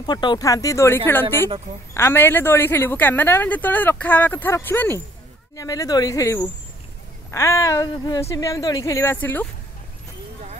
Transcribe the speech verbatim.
photo उठाती दोली खेलती आम एले दोली खेलू कैमेरामैन जो रखा कथा रखानी आम एले दोली खेलू आ सिमी आम दोली खेल आसिलु